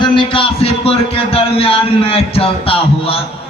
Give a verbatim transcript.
निकासी पुर के दरमियान में चलता हुआ